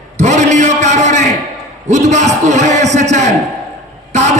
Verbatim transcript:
ধর্মীয় কারণে উদ্বাস্তু হয়ে এসেছেন, তাদের